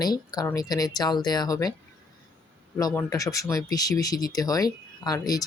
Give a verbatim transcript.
নেই, কারণ এখানে চাল দেয়া হবে। লবণটা সবসময় বেশি বেশি দিতে হয়। আর এই